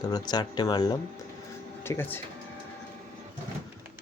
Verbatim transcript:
তো আমরা চারটে মারলাম, ঠিক আছে।